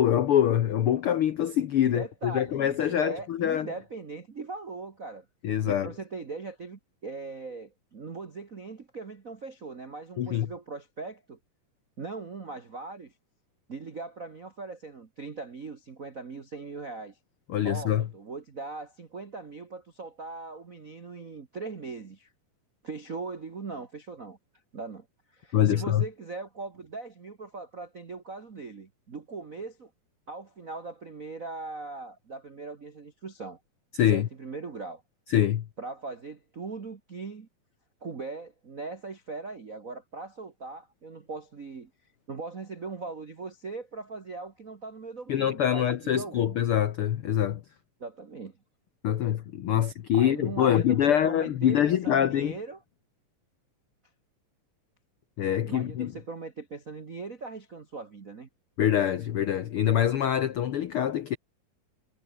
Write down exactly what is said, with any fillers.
É uma boa, é um bom caminho para seguir, E né? Você já detalhe, começa já, é tipo, já. independente de valor, cara. Porque para Exato. você ter ideia, já teve, é, não vou dizer cliente porque a gente não fechou, né? Mas um Uhum. possível prospecto, não um, mas vários, de ligar para mim oferecendo trinta mil, cinquenta mil, cem mil reais. Olha Ó, só. doutor, vou te dar cinquenta mil para tu soltar o menino em três meses. Fechou? Eu digo, não, fechou não. Dá não. Olha Se só. você quiser, eu cobro dez mil para atender o caso dele, do começo ao final da primeira, da primeira audiência de instrução, Sei, certo? Em primeiro grau, sei. para fazer tudo que couber nessa esfera aí. Agora, para soltar, eu não posso lhe, não posso receber um valor de você para fazer algo que não está no meu Que não domínio, tá, não é de base seu nível um. escopo, exato, exato. Exatamente. Exatamente. Nossa, Aí, que, pô, numa é outra, vida, você prometer vida pensando em agitada, hein? dinheiro, É não que, adianta você prometer pensando em dinheiro e tá arriscando sua vida, né? verdade, verdade. Ainda mais uma área tão delicada que